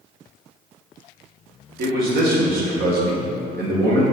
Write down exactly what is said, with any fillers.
It was this, Mister Busby, and the woman